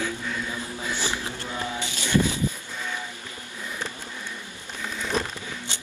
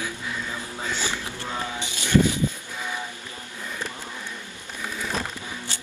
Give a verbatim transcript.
(no speech)